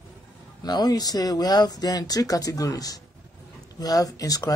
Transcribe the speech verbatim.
Now when you say we have then three categories, we have inscribed